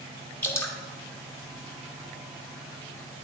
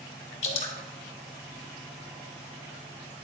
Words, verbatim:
(no speech)